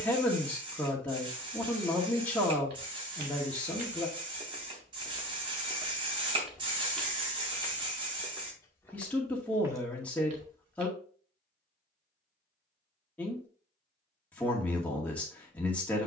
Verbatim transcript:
Heavens, cried they, what a lovely child! And they were so glad. He stood before her and said, O King, informed me of all this, and instead